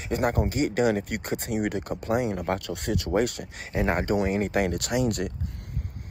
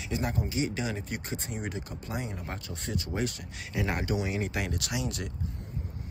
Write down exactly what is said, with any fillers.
It's not going to get done if you continue to complain about your situation and not doing anything to change it.